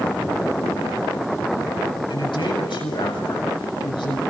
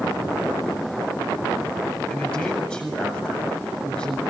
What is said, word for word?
And a day or two after, he was in